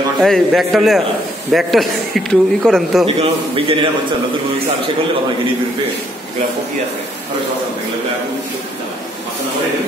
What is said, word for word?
এই ব্যাগটা ব্যাগটা একটু ই করেন তো। বিজ্ঞানীরা বলছে নতুন ভূমি আবিষ্কার করলে কখনো গিয়ে দিবে, এগুলা পকি আছে।